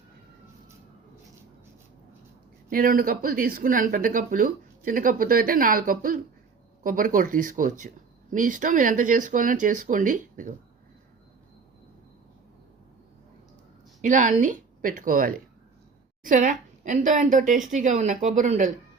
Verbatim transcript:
నేను రెండు కప్పులు తీసుకున్నాను, పెద్ద కప్పులు. చిన్న కప్పుతో అయితే నాలుగు కప్పులు కొబ్బరి పొడి తీసుకోవచ్చు. మీ ఇష్టం, మీరు ఎంత చేసుకోవాలో చేసుకోండి. ఇదిగో ఇలా అన్నీ పెట్టుకోవాలి. సరే, ఎంతో ఎంతో టేస్టీగా ఉన్న కొబ్బరి ఉండలు